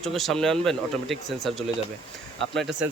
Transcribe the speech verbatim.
চোখের সামনে আনবেন অটোমেটিক সেন্সার চলে যাবে। আপনার এটা